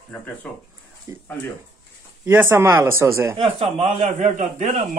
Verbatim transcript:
Já pensou? Ali, ó. E essa mala, seu Zé? Essa mala é a verdadeira mala.